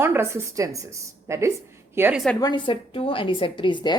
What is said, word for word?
non-resistances. That is, here Z one, Z two and Z three is there.